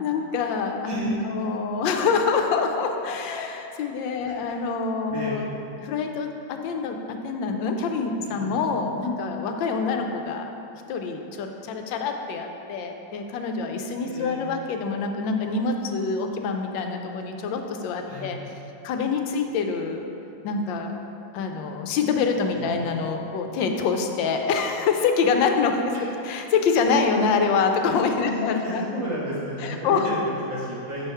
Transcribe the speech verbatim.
なんか、あの、それで、あの、フライトアテンダアテンダンうん？キャビンさんも、なんか若い女の子がひとりちょチャラチャラってやって、で、彼女は椅子に座るわけでもなく、なんか荷物置き場みたいなとこにちょろっと座って、壁についてる、なんか、あの、シートベルトみたいなのを手通して、席がないの、席じゃないよな、あれはとか思いながら。もう